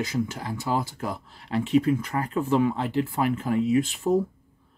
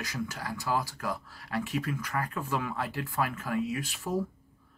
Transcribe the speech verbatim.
to Antarctica, and keeping track of them I did find kind of useful.